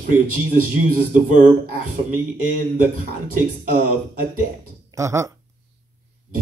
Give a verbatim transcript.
where Jesus uses the verb aphiemi in the context of a debt. Uh-huh.